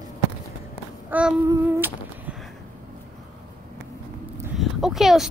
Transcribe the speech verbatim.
Um. Okay, let's